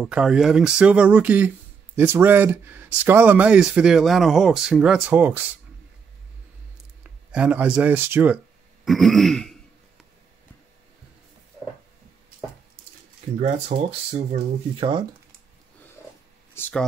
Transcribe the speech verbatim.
Kyrie Irving, silver rookie. It's red. Skylar Mays for the Atlanta Hawks. Congrats, Hawks. And Isaiah Stewart. Congrats, Hawks. Silver rookie card. Skylar